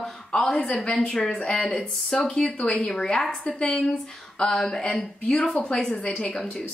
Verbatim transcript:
all his adventures, and it's so cute the way he reacts to things, um, and beautiful places they take him to.